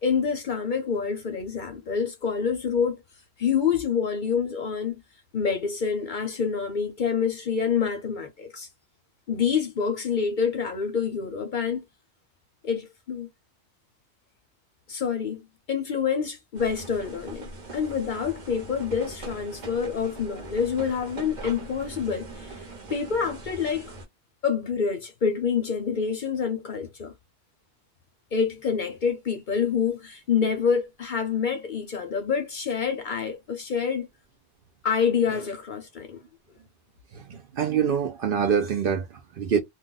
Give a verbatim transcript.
In the Islamic world, for example, scholars wrote huge volumes on medicine, astronomy, chemistry, and mathematics. These books later traveled to Europe and influ- sorry, influenced Western learning. And without paper, this transfer of knowledge would have been impossible. Paper acted like a bridge between generations and culture. It connected people who never have met each other but shared I shared ideas across time. And you know, another thing that really